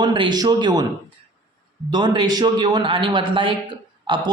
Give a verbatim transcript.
दोन रेशो घेऊन दोन रेशो घेऊन आणि मधला एक